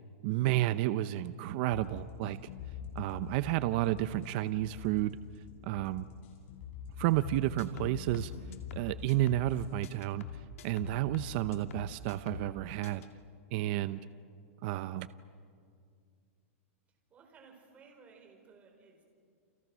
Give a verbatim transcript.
Man, it was incredible. Like, um, I've had a lot of different Chinese food um, from a few different places uh, in and out of my town, and that was some of the best stuff I've ever had. And um, What kind of flavor he put? Is